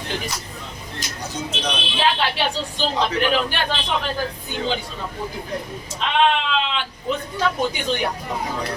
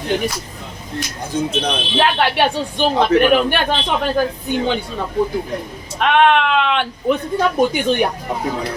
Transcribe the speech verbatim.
Yaga so zonga pero ndio sana so fanya six mois ici na poto. Ah, aussi na beauté zo ya.